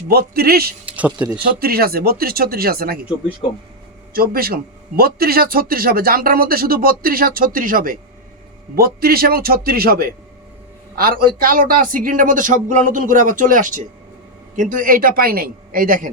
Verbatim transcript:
বত্রিশ ছত্রিশ ছত্রিশ আছে, বত্রিশ ছত্রিশ আছে নাকি? চব্বিশ কম, চব্বিশ কম, বত্রিশ আর ছত্রিশ হবে। জামটার মধ্যে শুধু বত্রিশ আর ছত্রিশ হবে, বত্রিশ এবং ছত্রিশ হবে। আর ওই কালোটা সিগ্রিনটার মধ্যে সবগুলো নতুন করে আবার চলে আসছে, কিন্তু এইটা পাই নাই। এই দেখেন